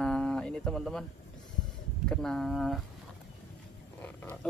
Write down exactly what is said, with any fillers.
Nah ini teman-teman, kena